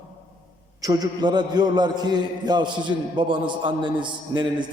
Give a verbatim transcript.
çocuklara diyorlar ki ya sizin babanız, anneniz, neneniz